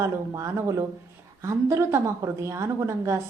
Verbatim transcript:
మానవులు అందరూ తమ హృదయానుగుణంగా